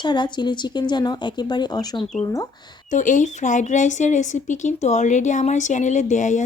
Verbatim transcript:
ছাড়া chilli chicken যেন একেবারে অসম্পূর্ণ। তো এই ফ্রাইড রাইসের রেসিপি কিন্তু অলরেডি আমার চ্যানেলে দেয়াই আছে।